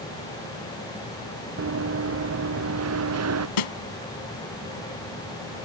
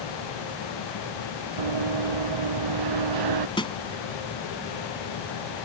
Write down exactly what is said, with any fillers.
(no speech)